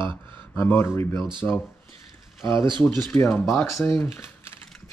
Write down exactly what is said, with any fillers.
uh, my motor rebuild. So uh, this will just be an unboxing.